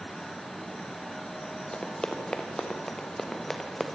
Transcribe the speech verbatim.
(no speech)